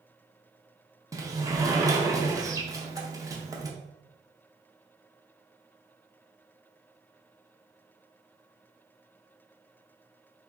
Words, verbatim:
(no speech)